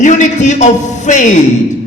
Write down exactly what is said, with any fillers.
unity of faith